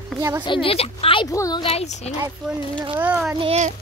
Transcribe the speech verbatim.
यहाँ बस्नु यो चाहिँ आइफोन हो गाइस आइफोन हो अनि